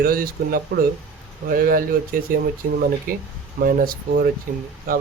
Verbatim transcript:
Zero తీసుకున్నప్పుడు y value వచ్చేసి ఏమొచ్చింది మనకి మైనస్ ఫోర్ వచ్చింది.